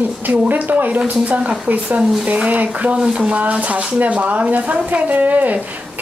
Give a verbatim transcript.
이렇게 오랫동안 이런 증상 갖고 있었는데 그러는 동안 자신의 마음이나 상태를